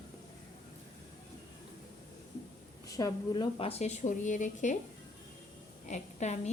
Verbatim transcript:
সবগুলো পাশে সরিয়ে রেখে একটা আমি